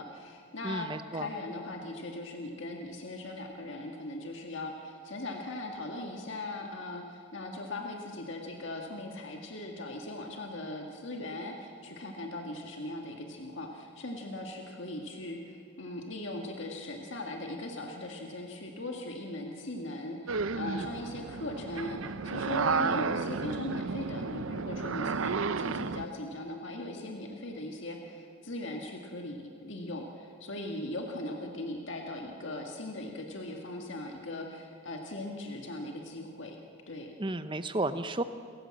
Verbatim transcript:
嗯，没错。那看人的话，的确就是你跟你先生两个人，可能就是要想想看，讨论一下啊、那就发挥自己的这个聪明才智，找一些网上的资源，去看看到底是什么样的一个情况，甚至呢是可以去嗯利用这个省下来的一个小时的时间去多学一门技能，呃，上一些课程。其实也有一些也是免费的，如果说你现在经济比较紧张的话，也有一些免费的一些资源去可以利用。所以有可能会给你带到一个新的一个就业方向，一个呃兼职这样的一个机会，对。嗯，没错，你说